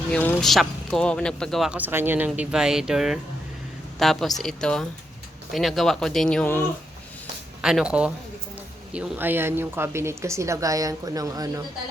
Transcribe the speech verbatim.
Yung shop ko, nagpagawa ko sa kanya ng divider. Tapos ito, pinagawa ko din yung ano ko, yung ayan, yung cabinet kasi lagayan ko ng ano.